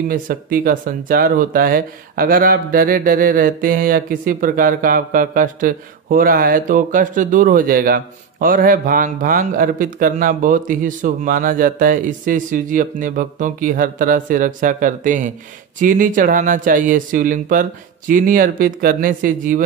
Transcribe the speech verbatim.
में शक्ति का संचार होता है। अगर आप डरे डरे रहते हैं या किसी प्रकार का आपका कष्ट हो रहा है तो वो कष्ट दूर हो जाएगा। और है भांग। भांग अर्पित करना बहुत ही शुभ माना जाता है। इससे शिव जी अपने भक्तों की हर तरह से रक्षा करते हैं। चीनी चढ़ाना चाहिए शिवलिंग पर। चीनी अर्पित करने से जीवन